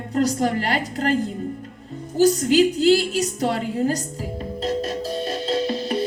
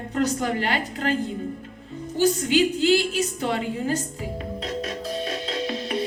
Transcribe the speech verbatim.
прославлять країну, у світ її історію нести.